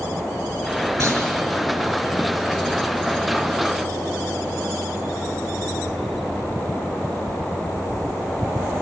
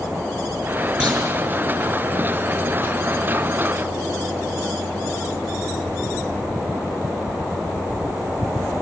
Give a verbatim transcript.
(no speech)